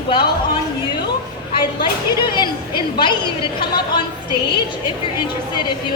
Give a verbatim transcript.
Well on you. I'd like you to in invite you to come up on stage if you're interested, if you